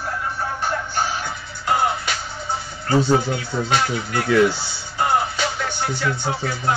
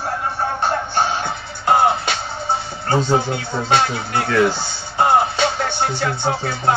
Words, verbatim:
Muszę wam też, że to jest